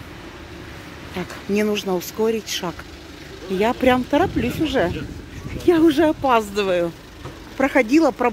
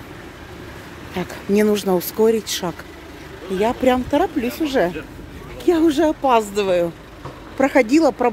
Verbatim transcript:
Так, мне нужно ускорить шаг. Я прям тороплюсь уже. Я уже опаздываю. Проходила, пробовала.